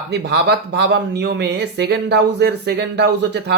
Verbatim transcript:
আপনি ভাবাত ভাবাম নিয়মে সেকেন্ড হাউসের সেকেন্ড হাউস হচ্ছে